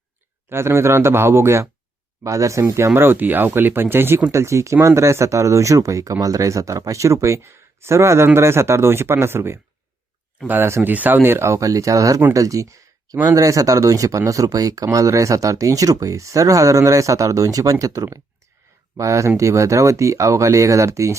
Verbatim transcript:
तर मित्रांनो, आता भाव बघूया. बाजार समिती अमरावती, अवकाली पंच्याऐंशी क्विंटलची. किमान दर आहे सातारा दोनशे रुपये, कमाल दर आहे सातारा पाचशे रुपये, सर्वसाधारण दर आहे सातारा दोनशे पन्नास रुपये. बाजार समिती सावनेर, अवकाली चार हजार क्विंटलची. किमान दर आहे सातारा दोनशे पन्नास रुपये, कमाल दर आहे सातारा तीनशे रुपये, सर्वसाधारण दर आहे सातारा दोनशे पंच्याहत्तर रुपये. बाजार समिती भद्रावती, अवकाली एक हजार तीनशे